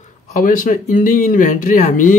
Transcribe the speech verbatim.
अब यसमा ending inventory हामी